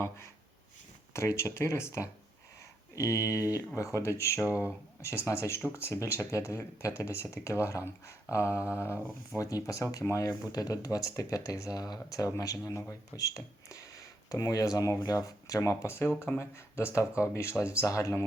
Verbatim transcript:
три тисячі чотириста. І виходить, що шістнадцять штук це більше п'ятдесят кілограм. А в одній посилці має бути до двадцяти п'яти за це обмеження нової почти. Тому я замовляв трьома посилками. Доставка обійшлась в загальному